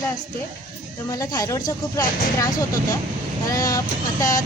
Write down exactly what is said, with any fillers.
असते तर मला थायरॉईडचा खूप त्रास होत होता. आता